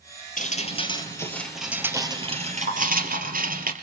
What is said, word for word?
(no speech)